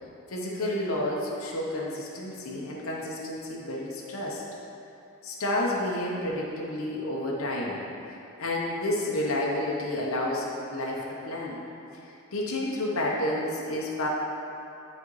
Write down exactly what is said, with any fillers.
Physical laws show consistency, and consistency builds trust. Stars behave predictably over time, and this reliability allows life to plan. Teaching through patterns is